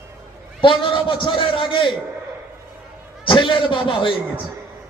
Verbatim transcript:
পনেরো বছরের আগে ছেলের বাবা হয়ে গেছে।